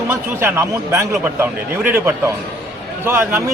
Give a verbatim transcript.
Two months చూశాను, amount బ్యాంకులో పడతా ఉండేది, ఎవ్రీడే పడతా ఉంది. సో అది నమ్మి